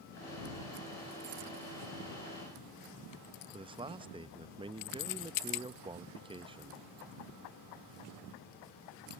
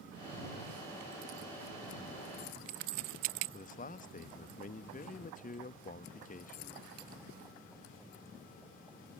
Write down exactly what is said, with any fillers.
This last statement may need very material qualification.